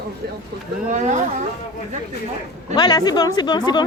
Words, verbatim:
Voilà, c'est bon, c'est bon, c'est bon.